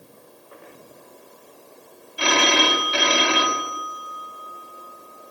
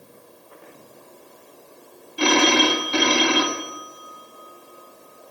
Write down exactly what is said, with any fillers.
(no speech)